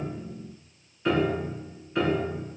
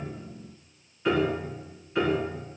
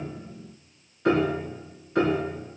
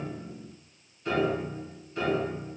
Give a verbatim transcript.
(no speech)